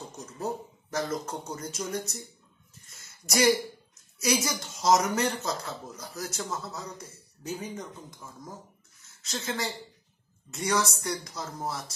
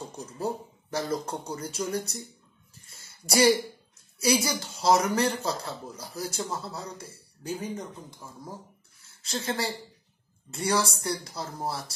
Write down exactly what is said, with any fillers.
করব বা লক্ষ্য করে চলেছি যে এই যে ধর্মের কথা বলা হয়েছে মহাভারতে, বিভিন্ন রকম ধর্ম, সেখানে গৃহস্থের ধর্ম আছে,